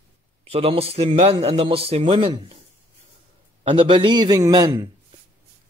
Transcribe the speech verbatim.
So the Muslim men and the Muslim women and the believing men